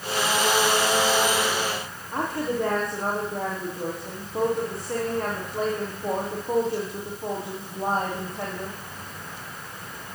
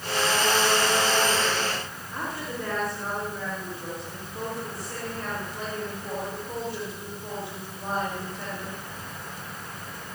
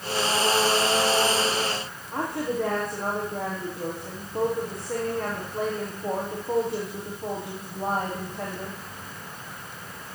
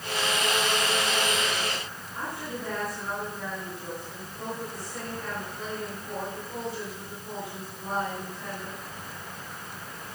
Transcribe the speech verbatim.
After the dance and other grand rejoicings, both of the singing and the flaming forth, the Folgers with the Folgers, live and tender,